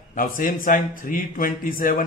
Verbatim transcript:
Now same sign three twenty-seven